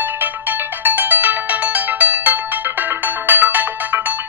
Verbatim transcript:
(no speech)